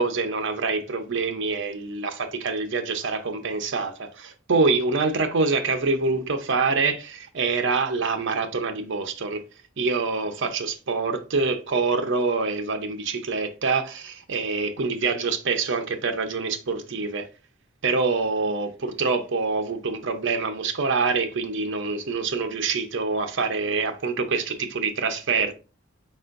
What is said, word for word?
non avrai problemi e la fatica del viaggio sarà compensata. Poi un'altra cosa che avrei voluto fare era la maratona di Boston. Io faccio sport, corro e vado in bicicletta e quindi viaggio spesso anche per ragioni sportive. Però purtroppo ho avuto un problema muscolare e quindi non, non sono riuscito a fare appunto questo tipo di trasferto.